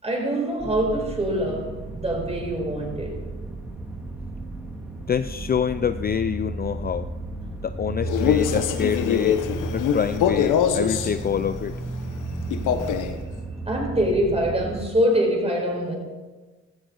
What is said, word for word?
I don't know how to show love the way you want it. Then show in the way you know how. The honest way, the scared way, the muy crying way. I will take poderosos all of it. y pauperos. I'm terrified. I'm so terrified. I'm